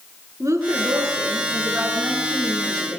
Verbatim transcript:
Luther Dorson was about nineteen years of